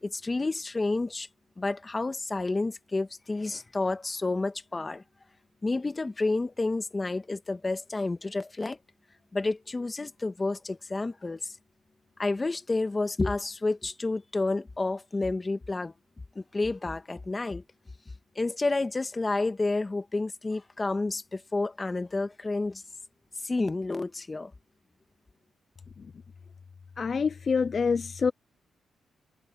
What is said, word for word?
It's really strange, but how silence gives these thoughts so much power. Maybe the brain thinks night is the best time to reflect, but it chooses the worst examples. I wish there was a switch to turn off memory plug- playback at night. Instead, I just lie there hoping sleep comes before another cringe scene loads here. I feel this so